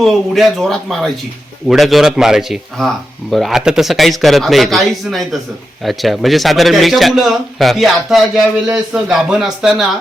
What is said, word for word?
उड्या जोरात मारायची उड्या जोरात मारायची हा बरं आता तसं काहीच करत नाही काहीच नाही तसं अच्छा म्हणजे साधारण ती आता ज्या वेळेस गाभण असताना